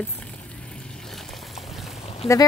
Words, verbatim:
The very